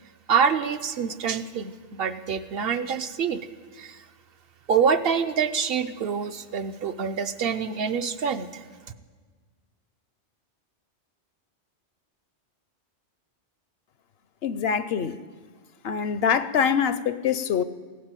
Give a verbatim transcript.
Our leaves instantly, but they plant a seed. Over time, that seed grows into understanding and strength. Exactly. And that time aspect is so